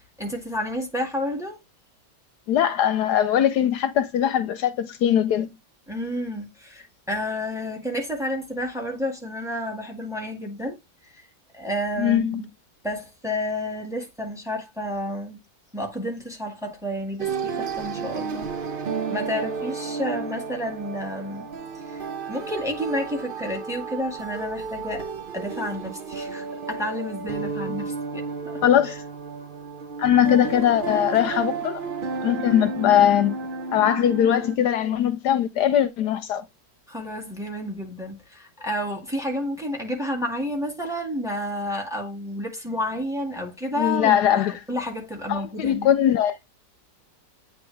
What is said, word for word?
انت بتتعلمي سباحة برضو؟ لا انا بقول لك انت حتى السباحه بيبقى فيها تسخين وكده. امم آه كان نفسي اتعلم سباحة برضو عشان انا بحب المية جدا. آه امم بس آه لسه مش عارفة، ما اقدمتش على الخطوة يعني، بس في خطة ان شاء الله. ما تعرفيش آه، مثلا آم، ممكن اجي معاكي في الكاراتيه وكده عشان انا محتاجة ادافع عن نفسي اتعلم ازاي ادافع عن نفسي. خلاص، انا كده كده رايحه بكره. ممكن نبقى ابعت لك دلوقتي كده العنوان بتاعه ونتقابل ونروح سوا. خلاص جامد جدا. او في حاجة ممكن اجيبها معايا مثلا، آه، او لبس معين او كده، لا لا، ولا بت... كل حاجة بتبقى موجودة ممكن هناك؟ يكون